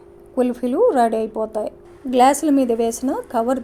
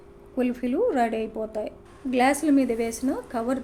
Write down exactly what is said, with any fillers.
కుల్ఫీలు ready అయిపోతాయి. గ్లాసుల మీద వేసిన కవర్